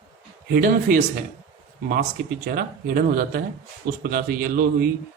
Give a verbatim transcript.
hidden face है, mask के पीछे चेहरा हिडन हो जाता है, उस प्रकार से येलो हुई